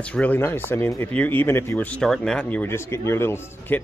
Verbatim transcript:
It's really nice. I mean, if you even if you were starting out and you were just getting your little kit